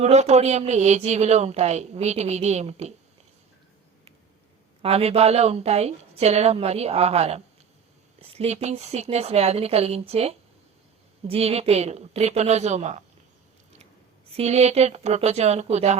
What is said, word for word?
సూడోపోడియంలు ఏ జీవిలో ఉంటాయి? వీటి విధి ఏమిటి? అమీబాలో ఉంటాయి. చలనం మరియు ఆహారం. స్లీపింగ్ సిక్నెస్ వ్యాధిని కలిగించే జీవి పేరు? ట్రిపనోజోమా. సీలియేటెడ్ ప్రోటోజోన్కు ఉదాహరణ